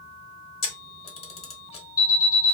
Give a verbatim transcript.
(no speech)